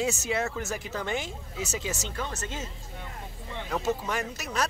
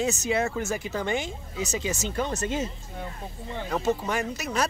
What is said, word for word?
Esse Hércules aqui também, esse aqui é cincão, esse aqui? É um pouco mais. É um pouco mais, não tem nada